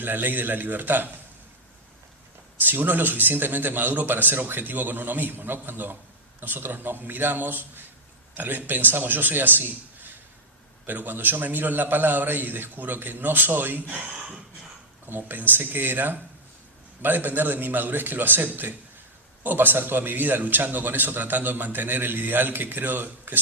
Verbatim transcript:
la ley de la libertad. Si uno es lo suficientemente maduro para ser objetivo con uno mismo, ¿no? Cuando nosotros nos miramos, tal vez pensamos, yo soy así, pero cuando yo me miro en la palabra y descubro que no soy como pensé que era, va a depender de mi madurez que lo acepte. Puedo pasar toda mi vida luchando con eso, tratando de mantener el ideal que creo que